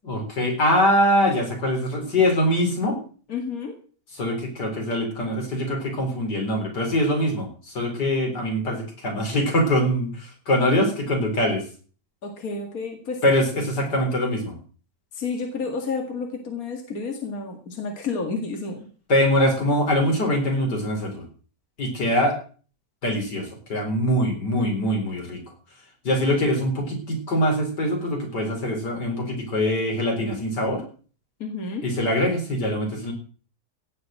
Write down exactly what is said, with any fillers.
Ok. Ah, ya sé cuál es. Sí, es lo mismo. Ujú. Solo que creo que es el con es que yo creo que confundí el nombre. Pero sí, es lo mismo. Solo que a mí me parece que queda más rico con, con Oreos que con Ducales. Ok, ok. Pues Pero es, es exactamente lo mismo. sí, yo creo, o sea, por lo que tú me describes, suena, suena que es lo mismo. Te demoras como a lo mucho veinte minutos en hacerlo. Y queda delicioso. Queda muy, muy, muy, muy rico. Ya si lo quieres un poquitico más espeso, pues lo que puedes hacer es un poquitico de gelatina sin sabor. Y Ujú. se le agregas y ya lo metes en...